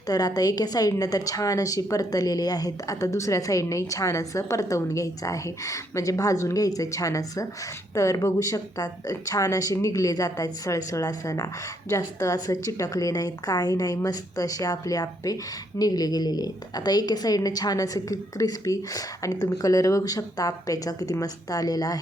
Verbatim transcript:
तर आता एका साईडनं तर छान अशी परतलेले आहेत. आता दुसऱ्या साईडनंही छान असं परतवून घ्यायचं आहे, म्हणजे भाजून घ्यायचं छान असं. तर बघू शकतात छान असे निघले जात आहेत सळसळ असं ना, जास्त असं चिटकले नाहीत काही नाही, मस्त असे आपले आप्पे निघले गेलेले आहेत. आता एका साईडनं छान असं क्रिस्पी आणि तुम्ही कलर बघू शकता आप्प्याचा किती मस्त आलेला आहे.